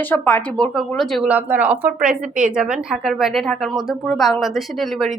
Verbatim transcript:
এসব পার্টি বোরকাগুলো যেগুলো আপনারা অফার প্রাইসে পেয়ে যাবেন ঢাকার বাইরে ঢাকার মধ্যে পুরো বাংলাদেশে ডেলিভারি